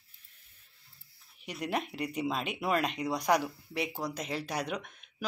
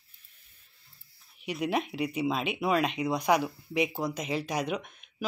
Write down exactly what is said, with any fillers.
ಇದನ್ನು ಈ ರೀತಿ ಮಾಡಿ ನೋಡೋಣ. ಇದು ಹೊಸದು ಬೇಕು ಅಂತ ಹೇಳ್ತಾಯಿದ್ರು.